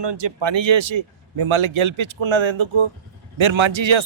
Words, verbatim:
నుంచి పని చేసి మిమ్మల్ని గెలిపించుకున్నది ఎందుకు? మీరు మంచి చేస్తారు